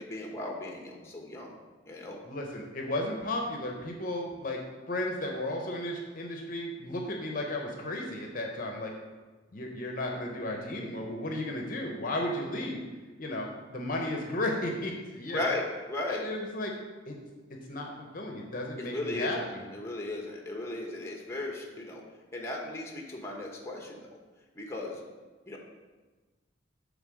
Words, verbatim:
being while being young, so young, you know? Listen, it wasn't popular. People, like, friends that were also in this industry looked at me like I was crazy at that time. Like, you're, you're not going to do I T anymore. What are you going to do? Why would you leave? You know, the money is great. Yeah. Right, right. And it's like, it's, it's not fulfilling. It doesn't it make really me happy. Isn't. It really isn't. It really isn't. It's very, you know, and that leads me to my next question, though, because, you know,